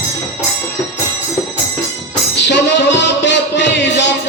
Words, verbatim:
ষোলো